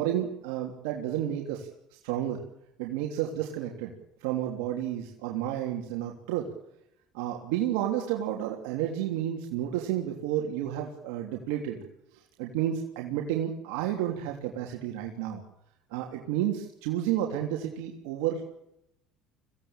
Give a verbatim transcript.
Ignoring uh, that doesn't make us stronger. It makes us disconnected from our bodies, our minds, and our truth. Uh, being honest about our energy means noticing before you have uh, depleted. It means admitting I don't have capacity right now. Uh, it means choosing authenticity over